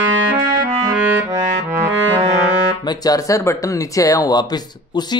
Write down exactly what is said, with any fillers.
मैं charger button नीचे आया हूँ वापस उसी